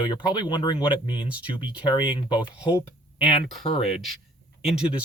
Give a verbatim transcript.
You're probably wondering what it means to be carrying both hope and courage into this